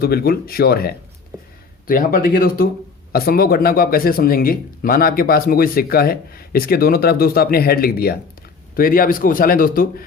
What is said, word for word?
तो बिल्कुल श्योर है। तो यहाँ पर देखिए दोस्तों, असंभव घटना को आप कैसे समझेंगे। माना आपके पास में कोई सिक्का है, इसके दोनों तरफ दोस्तों आपने हेड लिख दिया, तो यदि आप इसको उछालें दोस्तों